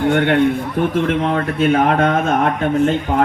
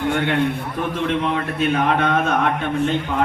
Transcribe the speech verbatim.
இவர்கள் தூத்துக்குடி மாவட்டத்தில் ஆடாத ஆட்டமில்லை.